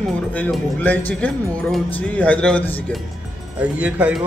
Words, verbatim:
मोर ए जो मुगलाई चिकेन मोर हूँ हैदराबादी चिकेन ये खाइब